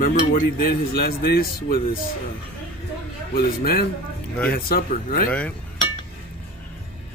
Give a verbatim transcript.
Remember what he did his last days with his uh, with his man? Right. He had supper, right? Right.